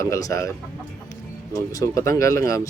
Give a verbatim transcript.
tanggal sa akin. Kung gusto ko patanggal lang,